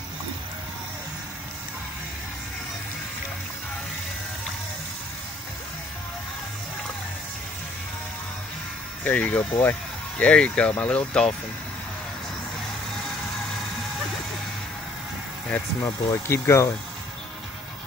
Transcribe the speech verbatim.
There you go, boy. There you go, my little dolphin. That's my boy. Keep going.